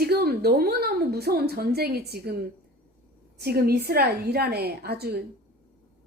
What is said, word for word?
지금 너무너무 무서운 전쟁이 지금 지금 이스라엘 이란에 아주